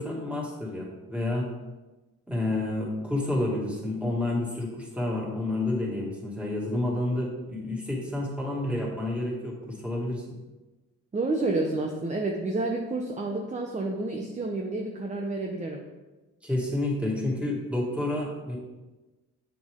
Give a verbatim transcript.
master yap veya Eee, kurs alabilirsin. Online bir sürü kurslar var. Onları da deneyebilirsin. Mesela yazılım alanında y- yüksek lisans falan bile yapmana gerek yok. Kurs alabilirsin. Doğru söylüyorsun aslında. Evet, güzel bir kurs aldıktan sonra bunu istiyor muyum diye bir karar verebilirim. Kesinlikle. Çünkü doktora